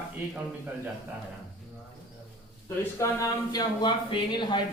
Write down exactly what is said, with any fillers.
एक अणु निकल जाता है। तो इसका नाम क्या हुआ? Phenyl hydro